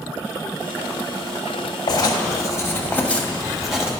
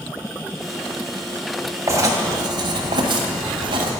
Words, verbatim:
(no speech)